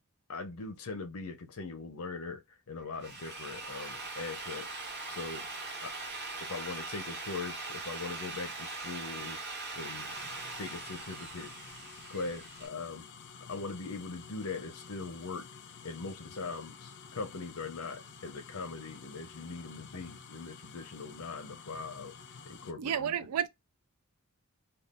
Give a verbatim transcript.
I do tend to be a continual learner in a lot of different um, aspects. So I, if I want to take a course, if I want to go back to school and take a certificate class, um, I want to be able to do that and still work. And most of the time, companies are not as accommodating as you need them to be in the traditional nine to five in corporate. Yeah, what what